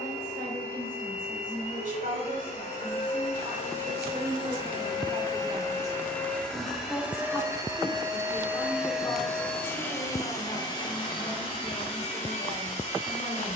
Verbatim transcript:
I've studied instances in which elders have easy access to interpreting tribal records, and because they have proof that they only record what they know about them, then feel intimidated.